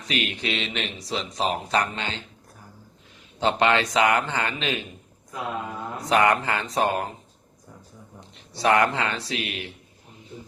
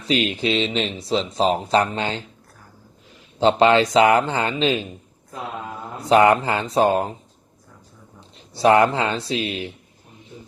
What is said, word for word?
สี่คือหนึ่งส่วนสองซ้ำไหมต่อไปสามหารหนึ่งสามหารสองสามหารสี่